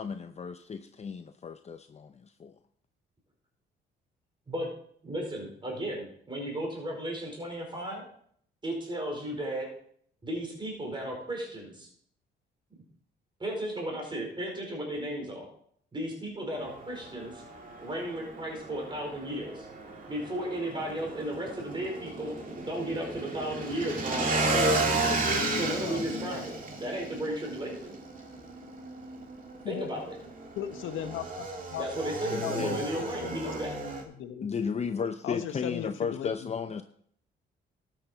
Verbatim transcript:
in verse sixteen of First Thessalonians four. But listen, again, when you go to Revelation twenty and five, it tells you that these people that are Christians, pay attention to what I said, pay attention to what their names are. These people that are Christians reign with Christ for a thousand years before anybody else, and the rest of the dead people don't get up to the thousand years. So what are we describing? That ain't the Great Tribulation. Think about it. So then how? That's what they say. We know that. Did you read verse fifteen of First Thessalonians?